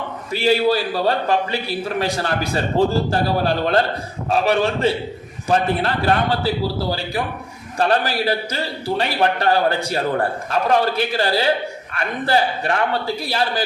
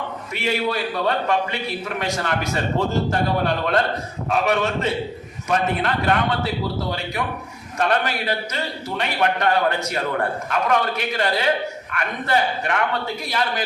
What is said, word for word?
P I O என்பவர் public information officer, பொது தகவல் அலுவலர். அவர் வந்து பார்த்தீங்கன்னா கிராமத்தை பொறுத்த வரைக்கும் தலைமையிடத்து துணை வட்டார வளர்ச்சி அலுவலர். அப்புறம் அவர் கேட்கிறாரு, அந்த கிராமத்துக்கு யார் மேல்